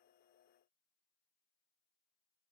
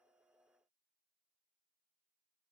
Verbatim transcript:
(no speech)